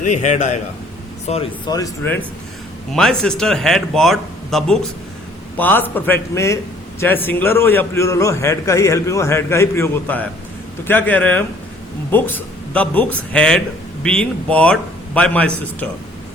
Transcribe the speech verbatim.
नहीं हेड आएगा, sorry sorry students, my sister had bought the books. Past perfect में चाहे सिंगुलर हो या प्लूरल हो, हेड का ही हेल्पिंग हो, हेड का ही प्रयोग होता है। तो क्या कह रहे हैं हम, books the books had been bought by my sister.